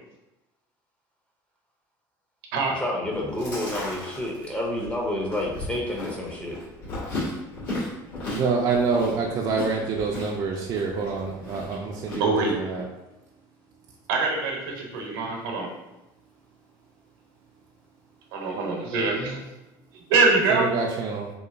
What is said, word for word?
I'm trying to get a Google number shit. Every number is like taken or some shit. No, I know, because I ran through those numbers here. Hold on. Uh, I'm going to send you a picture of that. I got a better picture for you, man. Hold on. Hold on, hold on. There you go.